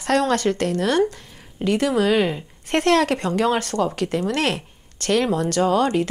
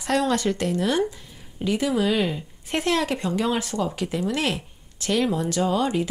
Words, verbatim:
사용하실 때는 리듬을 세세하게 변경할 수가 없기 때문에 제일 먼저 리듬